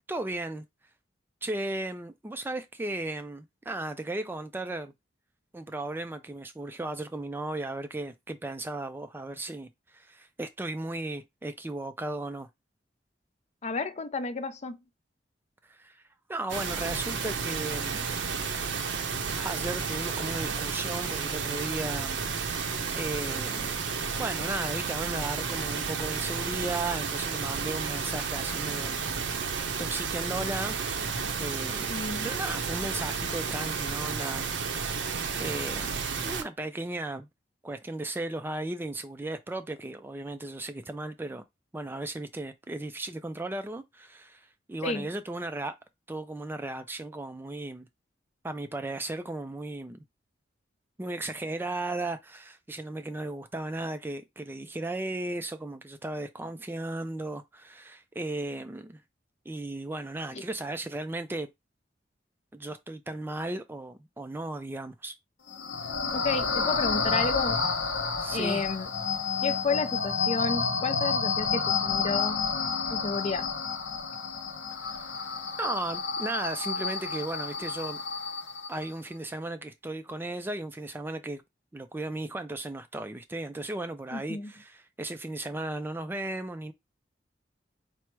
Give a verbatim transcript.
Todo bien. Che, vos sabés que, mm, nada, te quería contar un problema que me surgió ayer con mi novia, a ver qué, qué pensaba vos, a ver si estoy muy equivocado o no. A ver, cuéntame qué pasó. No, bueno, resulta que mm, ayer tuvimos como una discusión porque el otro día, eh, bueno, nada, viste, a mí me agarró como un poco de inseguridad, entonces le mandé un mensaje así medio exigiéndola, eh, pero Mm, nada, fue un mensajito tranqui, ¿no? Onda, eh, una pequeña cuestión de celos ahí, de inseguridades propias, que obviamente yo sé que está mal, pero bueno, a veces, viste, es difícil de controlarlo. Y bueno, y sí, ella tuvo una rea- tuvo como una reacción como muy, a mi parecer, como muy, muy exagerada, diciéndome que no le gustaba nada que, que le dijera eso, como que yo estaba desconfiando. eh, y bueno, nada, quiero y, saber si realmente yo estoy tan mal o, o no, digamos. ok, ¿te puedo preguntar algo? Sí. Eh, ¿Qué fue la situación? ¿Cuál fue la situación que te generó inseguridad? No, nada, simplemente que, bueno, viste, yo hay un fin de semana que estoy con ella y un fin de semana que lo cuida mi hijo, entonces no estoy, viste. Entonces, bueno, por ahí Ujú. ese fin de semana no nos vemos, ni